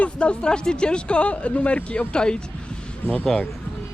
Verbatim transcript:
Jest nam strasznie ciężko numerki obczaić. No tak.